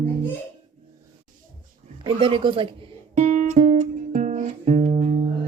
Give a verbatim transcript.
And then it goes like